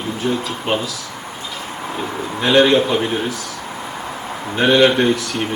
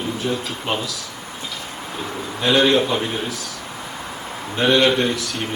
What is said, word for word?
güncel tutmanız, neler yapabiliriz, nerelerde eksiğimiz